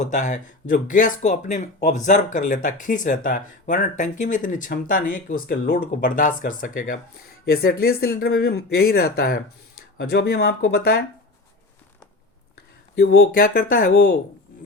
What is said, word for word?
होता है जो गैस को अपने में ऑब्जर्व कर लेता है, खींच लेता है, वरना टंकी में इतनी क्षमता नहीं है कि उसके लोड को बर्दाश्त कर सकेगा। एसिटिलीन सिलेंडर में भी यही रहता है। जो अभी हम आपको बताएं कि वो क्या करता है, वो